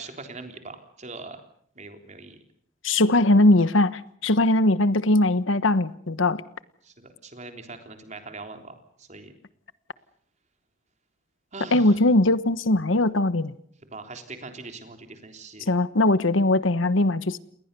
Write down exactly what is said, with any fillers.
十块钱的米吧，这个没有没有意义。十块钱的米饭，十块钱的米饭你都可以买一袋大米，有道理。是的，十块钱米饭可能就买它两碗吧，所以，哎，我觉得你这个分析蛮有道理的。是吧？还是得看具体情况具体分析。行了，那我决定，我等一下立马去